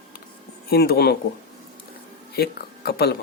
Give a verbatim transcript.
इन दोनों को एक कपल